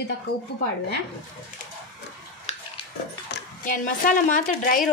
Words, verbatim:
तक उप्पु पाडुवेन मसाला मात्र ड्रೈ